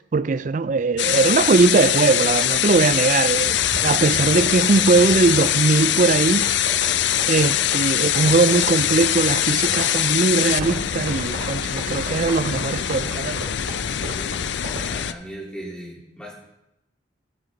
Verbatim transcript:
porque eso era, eh, era una joyita de juego, la verdad, no te lo voy a negar. eh, A pesar de que es un juego del dos mil por ahí, este, es un juego muy completo, las físicas son muy realistas y bueno, creo que es de los mejores juegos para mí. Para mí el que más